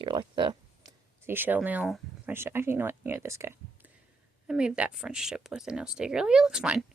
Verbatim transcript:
You're like the seashell nail French tip. Actually, you know what? Yeah, this guy. I made that French tip with a nail sticker. Like, it looks fine.